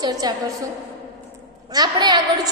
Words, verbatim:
ચર્ચા કરશું. આપણે આગળ